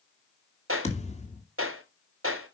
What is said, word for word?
(no speech)